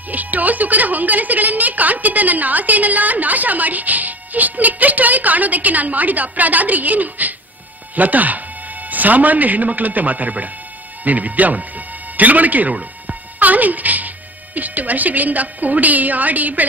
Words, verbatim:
ಎಷ್ಟೋ ಸುಖದ ಹೊಂಗನಸುಗಳನ್ನೇ ಕಾಣ್ತಿದ್ದ ನನ್ನ ಆಸೆಯನ್ನೆಲ್ಲ ನಾಶ ಮಾಡಿ ಇಷ್ಟು ನಿಕೃಷ್ಟವಾಗಿ ಕಾಣೋದಕ್ಕೆ ನಾನು ಮಾಡಿದ ಅಪರಾಧ ಆದ್ರೆ ಏನು? ಲತಾ, ಸಾಮಾನ್ಯ ಹೆಣ್ಣು ಮಕ್ಕಳಂತೆ ಮಾತಾಡಬೇಡ. ನೀನು ವಿದ್ಯಾವಂತಳು, ತಿಳುವಳಿಕೆ ಇರೋಳು. ಆನಂದ್, ಇಷ್ಟು ವರ್ಷಗಳಿಂದ ಕೂಡಿ ಆಡಿ ಬೆಳೆ